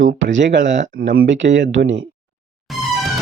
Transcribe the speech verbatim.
ಇದು ಪ್ರಜೆಗಳ ನಂಬಿಕೆಯ ಧ್ವನಿ.